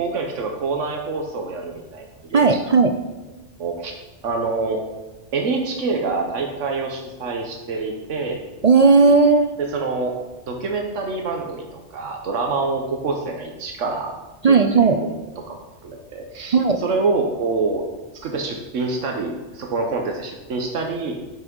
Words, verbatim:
今回の人が校内放送をやるみたいな。はいはい。あの エヌエイチケー が大会を主催していて、えー、でそのドキュメンタリー番組とかドラマを高校生が一からはいはいとかも含めて、はい、それをこう作って出品したり、そこのコンテンツで出品したり、